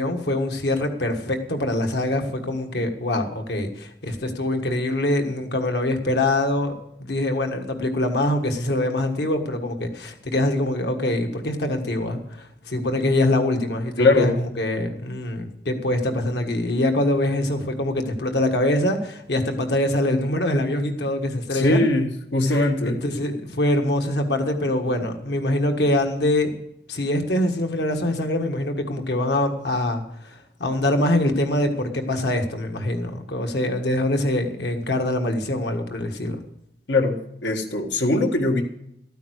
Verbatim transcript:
Fue un cierre perfecto para la saga, fue como que, wow, ok, esto estuvo increíble, nunca me lo había esperado. Dije, bueno, era una película más, aunque sí se lo ve más antiguo, pero como que te quedas así como que, ok, ¿por qué es tan antigua? Se supone que ya es la última, y tú te quedas como Claro. que, "Mm, ¿qué puede estar pasando aquí?". Y ya cuando ves eso fue como que te explota la cabeza, y hasta en pantalla sale el número del avión y todo que se estrella. Sí, justamente. Entonces fue hermoso esa parte, pero bueno, me imagino que han de, si este es Destino Final Lazos de Sangre, me imagino que como que van a, a- a ahondar más en el tema de por qué pasa esto, me imagino, cómo se, desde dónde se encarna la maldición o algo por el estilo. Claro, esto, según lo que yo vi.